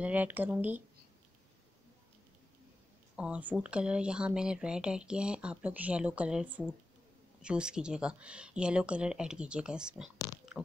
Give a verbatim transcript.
Colour add करूँगी और food colour यहाँ मैंने रेड ऐड किया है। आप लोग येलो कलर फूड यूज़ कीजिएगा, येलो कलर ऐड कीजिएगा इसमें।